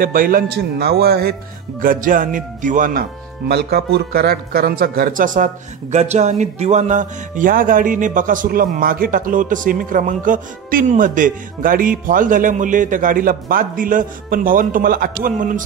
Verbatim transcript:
बैलांची नावं आहेत गजा आणि दिवाना. मलकापूर कराडकरांचा घरचा साथ गजा आणि दिवाना या गाडीने बकासूरला मागे टाकलं होतं सेमी क्रमांक तीन मध्ये. गाडी फॉल झाल्यामुळे त्या गाडीला बाद दिलं. पण भावांनो तुम्हाला आठवण म्हणून